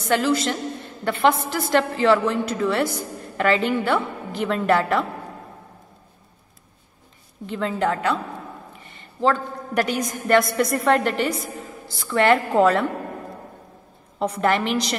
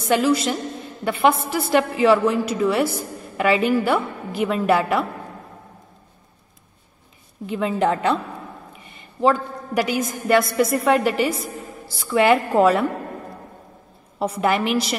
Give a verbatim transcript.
Solution. The first step you are going to do is writing the given data. Given data. What that is, they have specified that is square column of dimension